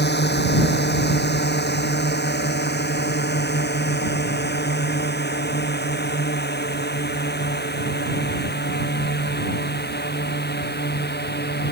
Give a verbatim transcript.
(no speech)